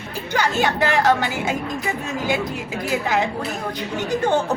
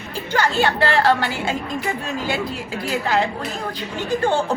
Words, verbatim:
একটু আগেই আপনারা মানে ইন্টারভিউ নিলেন জিএ তায়েব, উনি হচ্ছে উনি কিন্তু